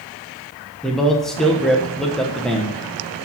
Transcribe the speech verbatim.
They both, still gripped, looked up the bank.